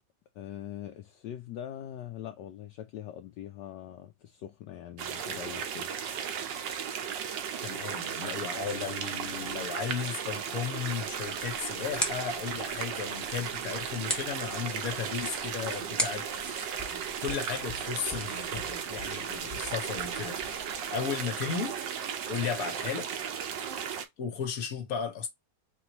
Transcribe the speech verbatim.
آه الصيف ده، لا والله شكلي هقضيها في السخنة يعني جو الصيف. تمام. لو ع- لو لو عايز تنضم شركات سياحة أي حاجة الكامب بتاعتكم وكده، أنا عندي داتابيس كده بتاعت كل حاجة تخص ال- يعني السفر وكده. أول ما تنوي قول لي أبعتها لك، وخش شوف بقى